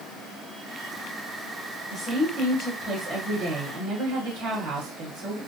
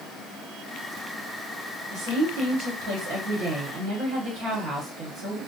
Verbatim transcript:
The same thing took place every day. I never had the cow house, but it's so